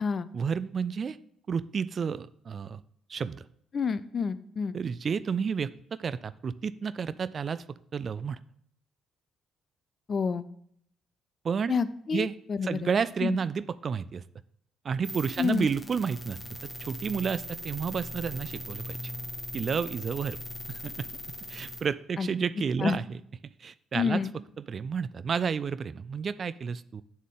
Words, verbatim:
हां. व्हर्ब म्हणजे कृतीचं अ, शब्द. हं, हं, हं. तर जे तुम्ही व्यक्त करता, कृतीत न करता त्यालाच फक्त लव्ह म्हणतात. हो. पण हे अगदी हे बरोबर आहे. सगळ्या हं. स्त्रियांना अगदी पक्कं माहिती असतं आणि पुरुषांना हं. बिलकुल माहीत नसतं. तर छोटी मुलं असतात तेव्हापासून त्यांना शिकवलं पाहिजे, की लव्ह इस अ व्हर्ब. प्रत्यक्ष जे अगदी केलं छान. आहे त्यालाच हं. फक्त प्रेम म्हणतात. माझं आईवर प्रेम आहे. म्हणजे काय केलंस तू?